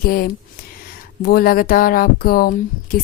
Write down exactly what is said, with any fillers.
कि वो लगातार आपको किसी